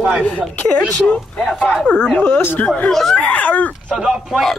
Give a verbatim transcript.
Ketchup or mustard. So do I point?